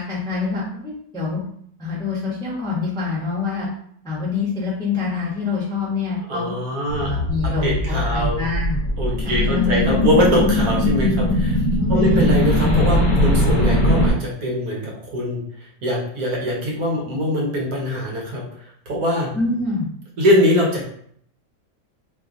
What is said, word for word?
คล้ายๆว่าเอ๊ะเดี๋ยวอ่าดู Social ก่อนดีกว่าเนาะว่าอ่าวันนี้ศิลปินดาราที่เราชอบเนี่ยอ๋อ เขาเอ่อมีอัปเดตข่ลงโพสาต์อะไรว บ้างโอเค เข้าใจครับ กลัวว่าตกข่าวใช่ไหมครับ? ก็ไม่เป็นไรนะครับ เพราะว่าคนส่วนใหญ่ก็อาจจะเป็นเหมือนกับคุณ อย่า อย่า อย่าคิดว่า ม ว่ามันเป็นปัญหานะครับ เพราะว่าอืม เรื่องนี้เราจะ